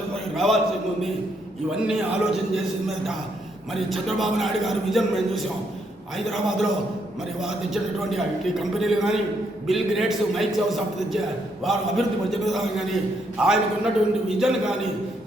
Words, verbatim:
రావాల్సింది ఉంది. ఇవన్నీ ఆలోచన చేసిన మీద మరి చంద్రబాబు నాయుడు గారు విజన్ మేము చూసాం. హైదరాబాద్లో మరి వారు తెచ్చినటువంటి ఐటీ కంపెనీలు కానీ, బిల్ గ్రేట్స్ మైక్రోసాఫ్ట్ తెచ్చే వారు అభివృద్ధి పొందడం కానీ, ఆయనకు ఉన్నటువంటి విజన్ కానీ